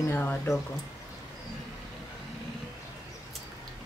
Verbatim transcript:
na wadogo.